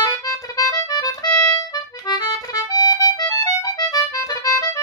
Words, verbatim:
(no speech)